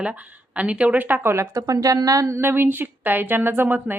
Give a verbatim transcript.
आणि तेवढंच टाकावं लागतं. पण ज्यांना नवीन शिकताय, ज्यांना जमत नाही